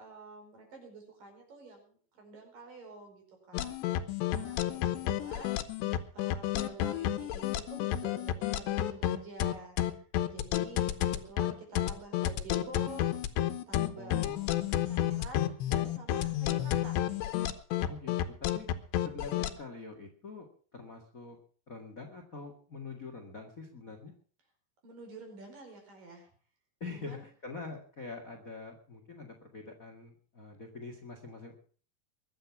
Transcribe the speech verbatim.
Eee, mereka juga sukanya tuh yang rendang kaleo gitu kan. Oh gitu, tapi sebenarnya kaleo itu termasuk rendang atau menuju rendang sih sebenarnya? Menuju rendang kali ya, Kak, ya? Iya, Cuman karena kayak ada mungkin ada perbedaan, eee, definisi masing-masing